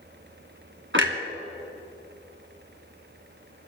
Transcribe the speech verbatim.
(no speech)